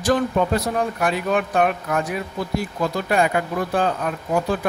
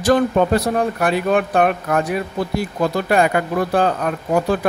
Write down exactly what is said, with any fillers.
একজন প্রফেশনাল কারিগর তার কাজের প্রতি কতটা একাগ্রতা আর কতটা